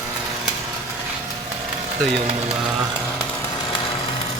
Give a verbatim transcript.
Ito yung mga